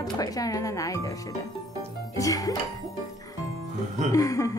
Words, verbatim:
腿上扔在哪里就是的。